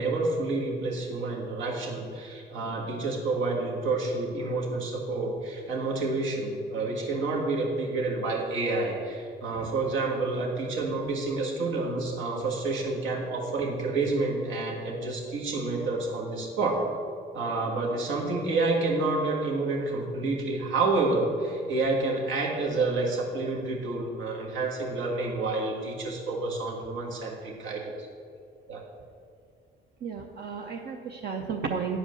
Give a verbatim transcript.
never fully replace human interaction. Uh, teachers provide mentorship, emotional support, and motivation, uh, which cannot be replicated by A I. Uh, for example, a teacher noticing a student's uh, frustration can offer encouragement and adjust teaching methods on the spot. Uh, but it's something A I cannot get emulate completely. However, A I can act as a like supplementary tool, uh, enhancing learning while teachers focus on human-centric guidance. Yeah. Yeah, uh, I have to share some points